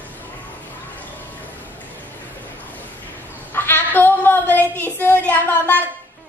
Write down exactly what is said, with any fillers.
Aku mau beli tisu di Alfamart.